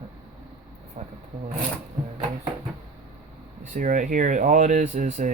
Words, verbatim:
If I can pull it up, there it is. You see right here, all it is is a